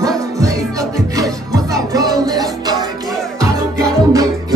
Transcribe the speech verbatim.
(no speech)